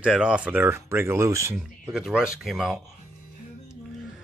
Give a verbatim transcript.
That off of there, break it loose, and look at the rust came out.